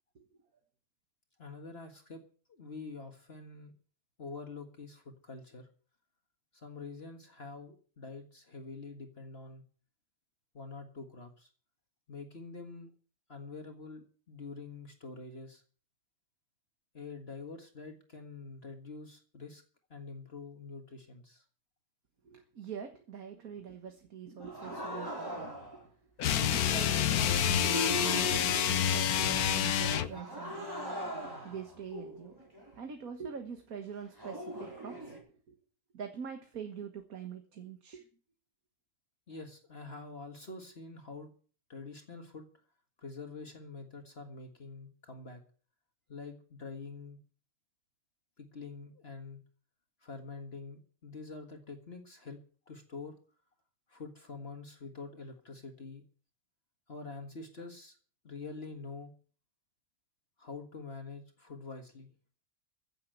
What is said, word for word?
Another aspect we often overlook is food culture. Some regions have diets heavily depend on one or two crops, making them unwearable during storages. A diverse diet can reduce risk and improve nutrition. Yet, dietary diversity is also so important. People from different backgrounds, they stay healthier. And it also reduces pressure on specific crops that might fail due to climate change. Yes, I have also seen how traditional food preservation methods are making comeback, like drying, pickling, and fermenting. These are the techniques help to store food for months without electricity. Our ancestors really know how to manage food wisely.